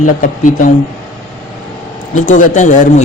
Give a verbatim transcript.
cup पीता हूँ, इसको कहते हैं गैर